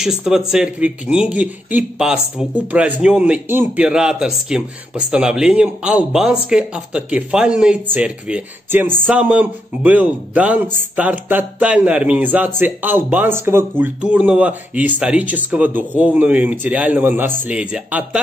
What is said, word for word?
церкви, книги и паству, упраздненной императорским постановлением Албанской автокефальной церкви. Тем самым был дан старт тотальной армянизации албанского культурного и исторического, духовного и материального наследия, а также